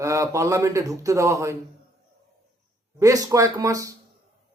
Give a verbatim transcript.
পার্লামেন্টে ঢুকতে দেওয়া হয়নি। বেশ কয়েক মাস